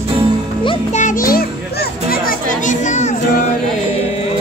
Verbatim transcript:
Look, Daddy. Look, I got the big